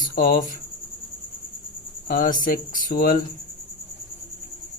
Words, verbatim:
of asexual